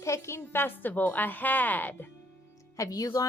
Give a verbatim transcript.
Peking Festival ahead. Have you gone